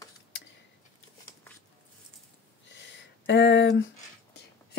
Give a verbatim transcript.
Uh,